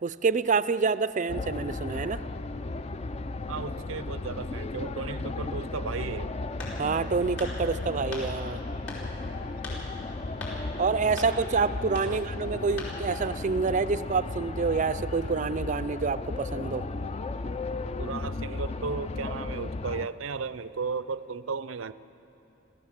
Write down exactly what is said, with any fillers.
उसके भी काफ़ी ज़्यादा फैंस है, मैंने सुना है ना। हाँ उसके भी बहुत ज़्यादा फैंस है। वो टोनी कक्कड़ तो उसका भाई है। हाँ टोनी कक्कड़ उसका भाई है। हाँ और ऐसा कुछ आप पुराने गानों में कोई ऐसा सिंगर है जिसको आप सुनते हो, या ऐसे कोई पुराने गाने जो आपको पसंद हो? पुराना सिंगर तो क्या नाम है उसका याद नहीं आ रहा मेरे को, पर सुनता हूँ मैं गाने।